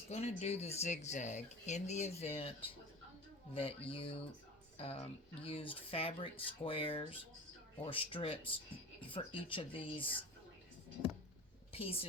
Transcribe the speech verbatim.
I'm going to do the zigzag in the event that you um, used fabric squares or strips for each of these pieces